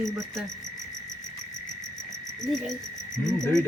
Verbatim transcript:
Zbata. Dudej. Hmm, dudej.